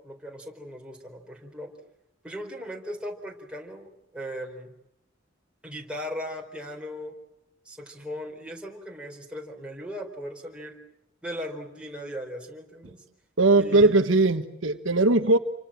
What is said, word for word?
lo que a nosotros nos gusta, ¿no? Por ejemplo, pues yo últimamente he estado practicando eh, guitarra, piano, saxofón, y es algo que me desestresa, me ayuda a poder salir de la rutina diaria, ¿sí me entiendes? No, claro que Y sí. Te- tener un hobby